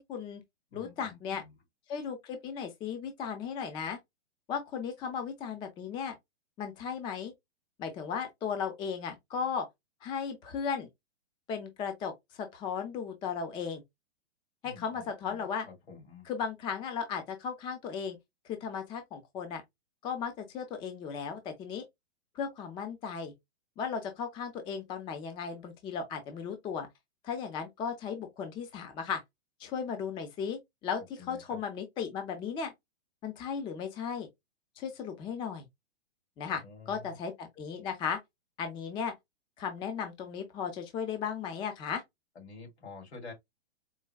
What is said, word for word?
คุณรู้จักเนี่ยช่วยดูคลิปนี้หน่อยซิวิจารณ์ให้หน่อยนะว่าคนที่เขามาวิจารณ์แบบนี้เนี่ยมันใช่ไหมหมายถึงว่าตัวเราเองอะก็ให้เพื่อนเป็นกระจกสะท้อนดูตัวเราเองให้เขามาสะท้อนเราว่าครับผมคือบางครั้งอะเราอาจจะเข้าข้างตัวเองคือธรรมชาติของคนน่ะก็มักจะเชื่อตัวเองอยู่แล้วแต่ทีนี้เพื่อความมั่นใจว่าเราจะเข้าข้างตัวเองตอนไหนยังไงบางทีเราอาจจะไม่รู้ตัวถ้าอย่างงั้นก็ใช้บุคคลที่สามอะค่ะช่วยมาดูหน่อยซิแล้วโอเคที่เขาชมแบบนี้ติมาแบบนี้เนี่ยมันใช่หรือไม่ใช่ช่วยสรุปให้หน่อยนะคะอ๋ก็จะอ ใช้แบบนี้นะคะอันนี้เนี่ยคำแนะนำตรงนี้พอจะช่วยได้บ้างไหมอะคะอันนี้พอช่วยได้